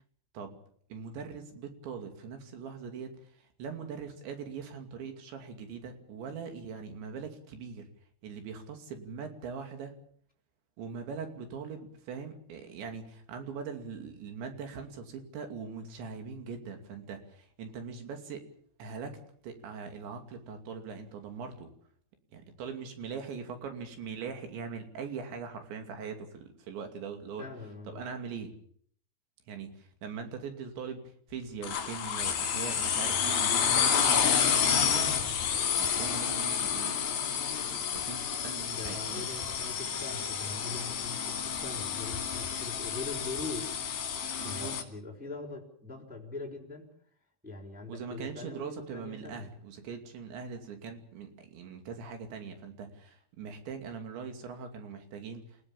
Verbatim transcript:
طب المدرس بالطالب في نفس اللحظة ديت، لا المدرس قادر يفهم طريقة الشرح الجديدة، ولا يعني ما بالك الكبير اللي بيختص بمادة واحدة، وما بالك بطالب فاهم إيه، يعني عنده بدل المادة خمسة وستة ومتشعبين جدا. فانت انت مش بس هلكت ع- العقل بتاع الطالب، لا انت دمرته. يعني الطالب مش ملاحق يفكر، مش ملاحق يعمل اي حاجة حرفيا في حياته في, ال... في الوقت دوت اللي هو فعلا طب والله. انا اعمل ايه؟ يعني لما انت تدي لطالب فيزياء وكيمياء واحياء ومش عارف ايه وبيولوجي حرفيا ممكن ينجز ايه؟ مفيش فن في ده حياته. غير امتحانات الشهر، ده غير امتحانات السنة، غير امتحانات غير الدروس. بالظبط. فاهم؟ بيبقى في ضغطة ضغطة كبيرة جدا. يعني عندك واذا ما كانتش التانية دراسة بتبقى تانية من الاهل، ثانوي. واذا كانتش من الاهل اذا كانت من من كذا حاجة تانية. فانت محتاج، انا من رأيي الصراحة كانوا محتاجين